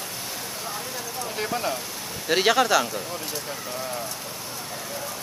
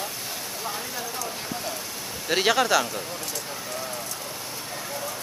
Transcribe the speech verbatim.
Dari mana? Dari Jakarta, Uncle. Oh, dari Jakarta.